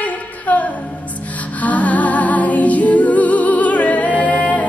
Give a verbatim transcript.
'Cause I